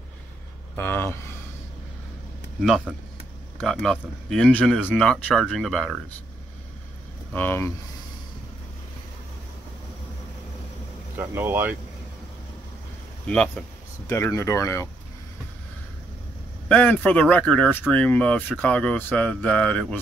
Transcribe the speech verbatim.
Uh, nothing. Got nothing. The engine is not charging the batteries. Um, got no light. Nothing. It's deader than a doornail. And for the record, Airstream of Chicago said that it was